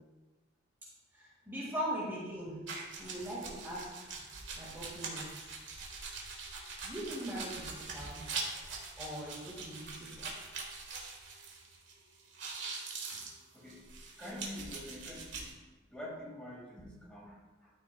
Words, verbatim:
Before we begin, we would like to ask that opinion. Do you think marriage is fun or what do you think? Okay, can you use your question? Do I think marriage is a scam